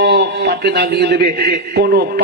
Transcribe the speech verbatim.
পাপে নামিয়ে দেবে। কোন